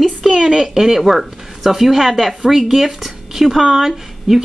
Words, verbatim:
me scan it and it worked. So if you have that free gift coupon, you